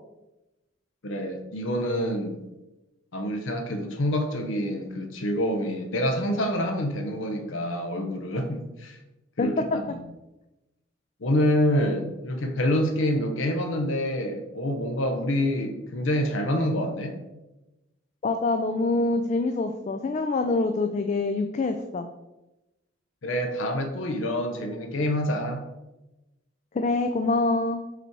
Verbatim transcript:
그래, 이거는 아무리 생각해도 청각적인 그 즐거움이 내가 상상을 하면 되는 거니까 얼굴은 그렇긴 하지. 오늘 이렇게 밸런스 게임 몇 개 해봤는데, 어, 뭔가 우리 굉장히 잘 맞는 것 같네? 맞아, 너무 재밌었어. 생각만으로도 되게 유쾌했어. 그래, 다음에 또 이런 재밌는 게임 하자. 그래, 고마워.